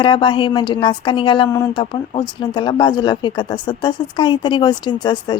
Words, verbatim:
खराब आहे म्हणजे नासका निघाला म्हणून आपण उचलून त्याला बाजूला फेकत असतो. तसंच काहीतरी गोष्टींचं असतं